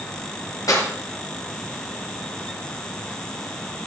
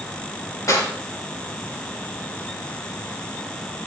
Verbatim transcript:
(no speech)